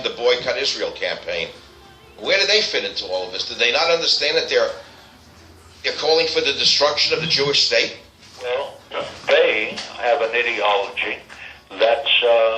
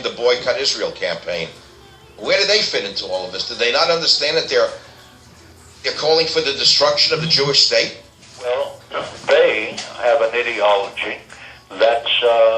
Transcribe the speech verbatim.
the Boycott Israel campaign. Where do they fit into all of this? Do they not understand that they're they're calling for the destruction of the Jewish state? Well, they have an ideology that's uh